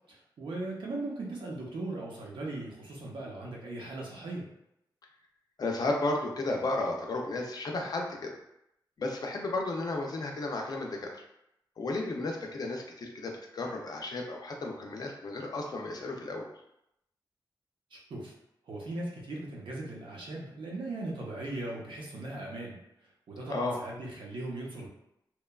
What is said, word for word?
وكمان ممكن تسأل دكتور أو صيدلي خصوصًا بقى لو عندك أي حالة صحية. أنا ساعات برضه كده باقرا تجارب ناس شبه حالتي كده، بس باحب برضه إن أنا أوازنها كده مع كلام الدكاترة. هو ليه بالمناسبة كده ناس كتير كده بتجرب أعشاب أو حتى مكملات من غير أصلًا ما يسألوا في الأول؟ شوف، هو في ناس كتير بتنجذب للأعشاب لأنها يعني طبيعية وبيحسوا إنها أمان، وده طبعًا آه. ساعات بيخليهم ينسوا